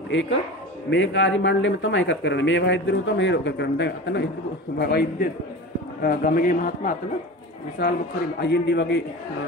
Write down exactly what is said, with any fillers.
ඒක මේ කාර්ය මණ්ඩලෙම තමයි එකත් කරන්නේ. මේ වෛද්‍යවරු තමයි මේක කරන්නේ. දැන් අතන වෛද්‍ය ගමගේ මහත්මයා අතන විශාල මොකරි අයිඑන්ඩී වගේ